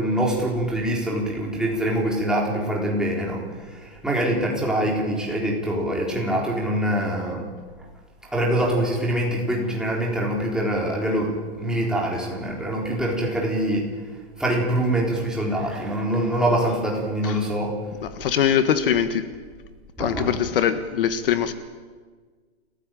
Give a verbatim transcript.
dal nostro punto di vista utilizzeremo questi dati per fare del bene, no? Magari il terzo like dice, hai detto, hai accennato che non eh, avrebbe usato questi esperimenti che poi generalmente erano più per a livello militare, se non erro, erano più per cercare di fare improvement sui soldati, no? non, non ho abbastanza dati, quindi non lo so. No, facevano in realtà esperimenti anche per testare l'estremo